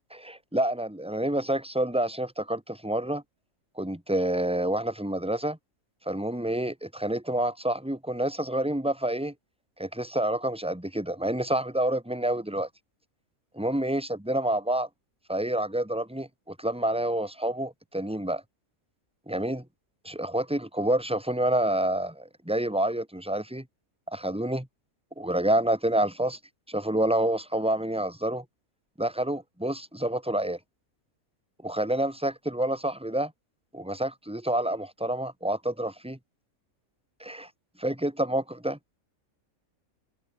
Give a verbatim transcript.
لا، انا انا ليه بسالك السؤال ده؟ عشان افتكرت في مره كنت آه، واحنا في المدرسه. فالمهم ايه، اتخانقت مع واحد صاحبي وكنا لسه صغيرين بقى، فايه كانت لسه العلاقه مش قد كده، مع ان صاحبي ده قريب مني قوي دلوقتي. المهم ايه، شدنا مع بعض، فايه راح جاي ضربني واتلم عليا هو واصحابه التانيين بقى. جميل. ش- اخواتي الكبار شافوني وانا جاي بعيط ومش عارف ايه، اخدوني ورجعنا تاني على الفصل، شافوا الولا هو واصحابه عاملين يهزروا، دخلوا بص ظبطوا العيال، وخلاني مسكت الولا صاحبي ده ومسكته اديته علقه محترمه وقعدت اضرب فيه. فاكر انت الموقف ده؟